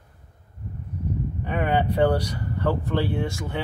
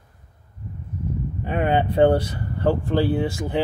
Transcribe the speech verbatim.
Alright fellas, hopefully this will help.